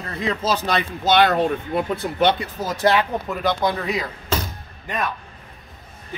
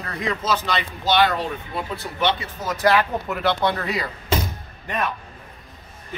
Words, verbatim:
Under here, plus knife and plier holder. If you want to put some buckets full of tackle, put it up under here. Now,